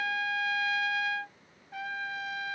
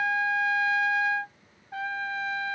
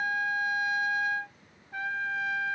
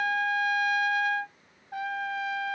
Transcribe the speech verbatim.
(no speech)